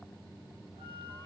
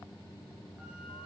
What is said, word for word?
(no speech)